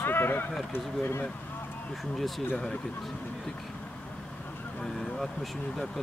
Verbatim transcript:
sokarak herkesi görme düşüncesiyle hareket ettik. altmışıncı dakika